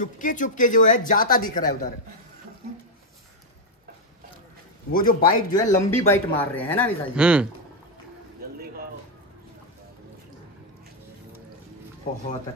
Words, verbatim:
चुपके चुपके जो है जाता दिख रहा है उधर। वो जो बाइट जो है लंबी बाइट मार रहे हैं ना विशाल जी। बहुत